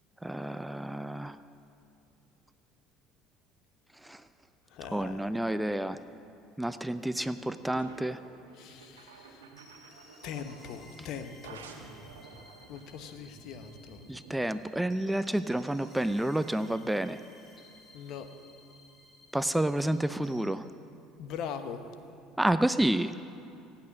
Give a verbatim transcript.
Eh, oh, non ne ho idea. Un altro indizio importante. Tempo, tempo. Non posso dirti altro. Il tempo. Eh, le accenti non fanno bene, l'orologio non va bene. No. Passato, presente e futuro. Bravo. Ah, così?